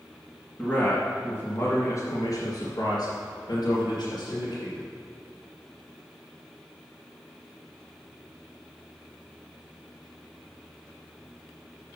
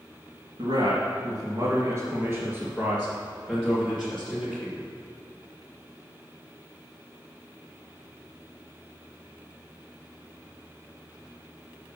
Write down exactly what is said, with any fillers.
The rat, with a muttering exclamation of surprise, bent over the chest indicated.